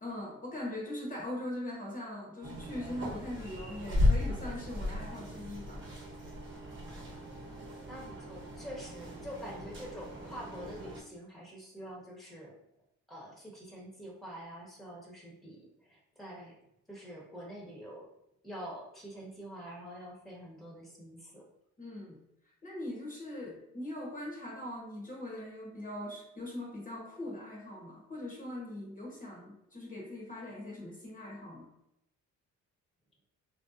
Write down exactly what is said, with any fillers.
嗯，我感觉就是在欧洲这边，好像就是去之后再旅游，也可以算是我的爱好之一吧。那不错，确实，就感觉这种跨国的旅行还是需要就是呃去提前计划呀，需要就是比在就是国内旅游要提前计划，然后要费很多的心思。嗯，那你就是你有观察到你周围的人有比较有什么比较酷的爱好吗？或者说你有想就是给自己发展一些什么新爱好吗？